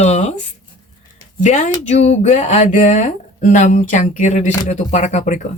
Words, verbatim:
Dan juga ada enam cangkir di sini untuk para Capricorn.